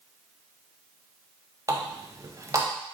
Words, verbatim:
(no speech)